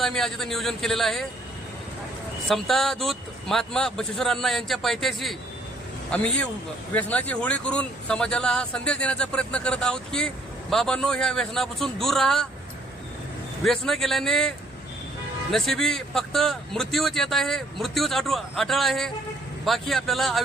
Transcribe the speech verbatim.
आम्ही आज इथं नियोजन केलेलं आहे। समता दूत महात्मा बसवेश्वर अण्णा यांच्या पायथ्याशी आम्ही ही व्यसनाची होळी करून समाजाला हा संदेश देण्याचा प्रयत्न करत आहोत की बाबांनो, ह्या व्यसनापासून दूर राहा। व्यसन केल्याने नशिबी फक्त मृत्यूच येत आहे, मृत्यूच अटळ आहे, बाकी आपल्याला